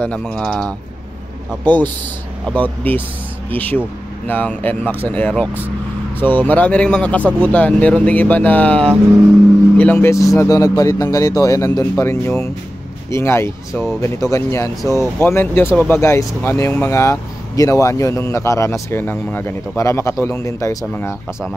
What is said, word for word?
ng mga uh, posts about this issue ng N MAX and Aerox. So marami ring mga kasagutan. Meron ding iba na ilang beses na daw nagpalit ng ganito and nandun pa rin yung ingay. So ganito ganyan. So comment nyo sa baba guys kung ano yung mga ginawa nyo nung nakaranas kayo ng mga ganito para makatulong din tayo sa mga kasama.